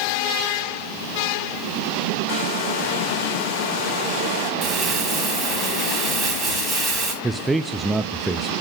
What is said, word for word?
His face is not the face of